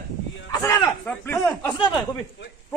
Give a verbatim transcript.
असं नाही. असं नाही.